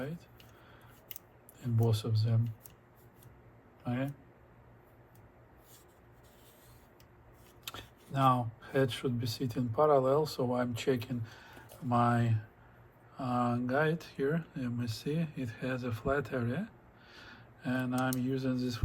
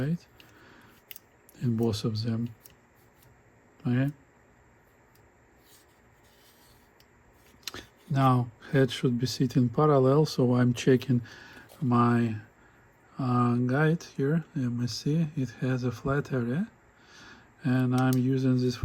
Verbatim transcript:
right, in both of them. Okay. Now head should be sitting parallel, so I'm checking my uh, guide here. Let me see, it has a flat area, and I'm using this